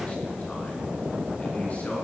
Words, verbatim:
(no speech)